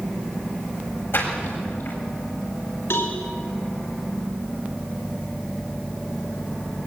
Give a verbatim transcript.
(no speech)